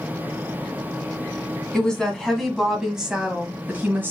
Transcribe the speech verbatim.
It was that heavy bobbing saddle that he must